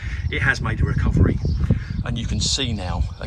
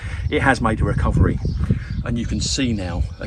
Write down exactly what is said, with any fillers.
it has made a recovery, and you can see now